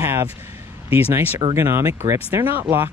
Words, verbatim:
have these nice ergonomic grips. They're not lock